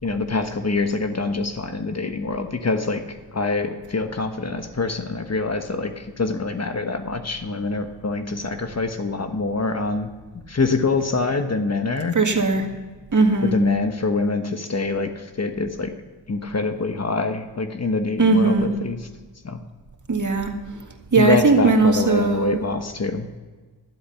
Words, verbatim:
you know, the past couple of years, like I've done just fine in the dating world because like I feel confident as a person, and I've realized that like it doesn't really matter that much, and women are willing to sacrifice a lot more on physical side than men are. For sure. Mm-hmm. The demand for women to stay like fit is like incredibly high, like in the dating mm-hmm. world at least. So yeah, yeah, I think men also weight loss too.